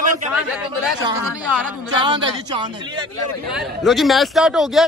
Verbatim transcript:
चांद है जी, चांद है। लो जी मैच स्टार्ट हो गया।